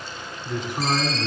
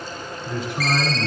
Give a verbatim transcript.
This time